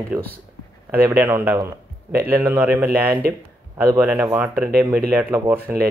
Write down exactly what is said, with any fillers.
Loose അതെവിടെയാണ് ഉണ്ടാകുന്നത്? Wetland എന്ന് പറയുമ്പോൾ ലാൻഡും അതുപോലെ തന്നെ വാട്ടറിൻ്റെ മിഡിലായിട്ടുള്ള പോർഷനിലെ